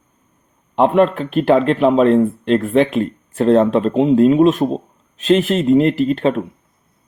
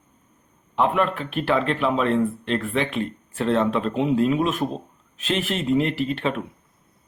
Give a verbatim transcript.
আপনার কি target number exactly সেটা জানতে হবে, কোন দিনগুলো শুভ, সেই সেই দিনে টিকিট কাটুন।